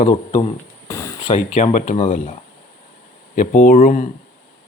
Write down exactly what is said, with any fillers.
അതൊട്ടും സഹിക്കാൻ പറ്റുന്നതല്ല. എപ്പോഴും